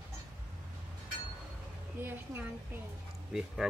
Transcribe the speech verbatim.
เรียกงานเป็นเรียกงาน